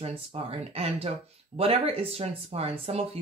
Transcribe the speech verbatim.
transpiring. And uh, whatever is transpiring, some of you